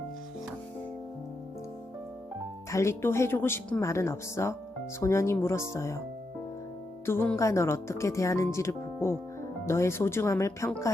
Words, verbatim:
달리 또 해주고 싶은 말은 없어? 소년이 물었어요. 누군가 널 어떻게 대하는지를 보고 너의 소중함을 평가해